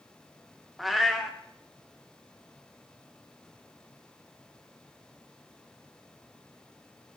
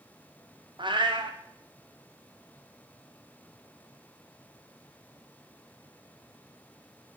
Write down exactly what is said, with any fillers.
(no speech)